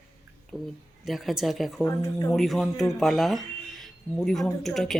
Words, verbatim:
তো দেখা যাক এখন মুড়ি ঘন্টর পালা। মুড়ি ঘন্টটা